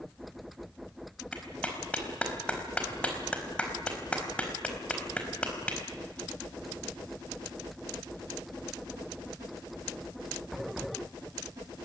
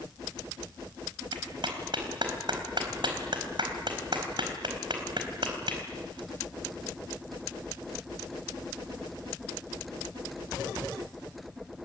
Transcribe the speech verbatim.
(no speech)